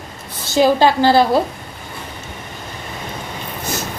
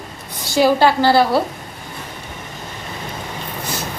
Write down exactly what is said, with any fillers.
शेव टाकणार आहोत.